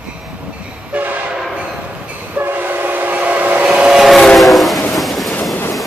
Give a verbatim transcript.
(no speech)